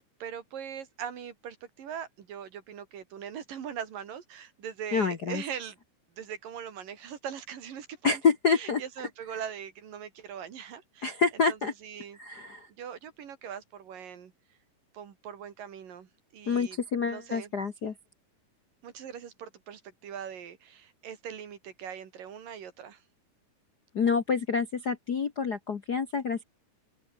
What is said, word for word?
Pero, pues, a mi perspectiva, yo yo opino que tu nena está en buenas manos, Ay, desde el gracias. desde cómo lo manejas hasta las canciones que pones. Ya se me pegó la de que no me quiero bañar. Entonces, sí, yo yo opino que vas por buen pon por buen camino. Y no Muchísimas sé gracias. muchas gracias por tu perspectiva de este límite que hay entre una y otra. No, pues, gracias a ti por la confianza, gracias